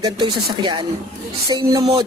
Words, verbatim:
Ganito yung sasakyan, same na model.